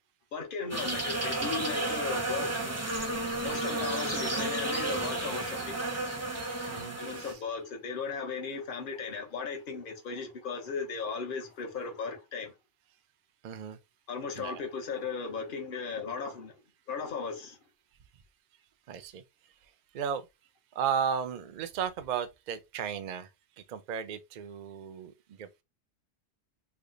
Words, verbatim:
Work infrastructure most of the hours we spend in the work hours only. Doing some works, they don't have any family time. What I think means why just because they always prefer work time. Mm-hmm. Almost all people are uh, working a uh, lot of lot of hours. I see. Now, um, let's talk about the China. You compared it to Japan.